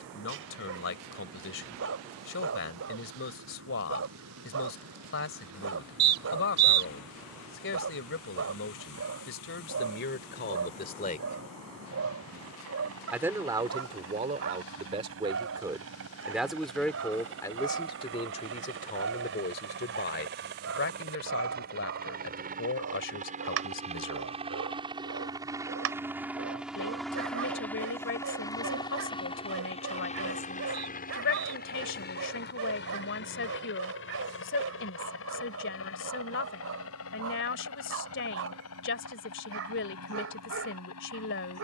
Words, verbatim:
nocturne-like composition, Chopin in his most suave, his most placid mood. A barcarolle, scarcely a ripple of emotion, disturbs the mirrored calm of this lake. I then allowed him to wallow out the best way he could, and as it was very cold, I listened to the entreaties of Tom and the boys who stood by, cracking their sides with laughter at the poor usher's helpless misery. To commit a really great sin was impossible to a nature like Leslie's. Direct temptation would shrink away from one so pure, so innocent, so generous, so loving, and now she was stained, just as if she had really committed the sin which she loathed.